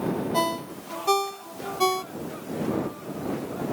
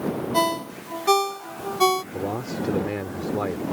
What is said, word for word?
The loss to a man whose life